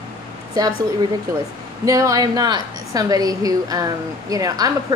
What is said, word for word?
It's absolutely ridiculous. No, I am not somebody who, um, you know, I'm a person